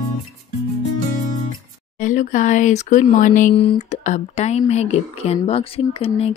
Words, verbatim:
Hello guys, good morning. तो अब time है गिफ्ट की अनबॉक्सिंग करने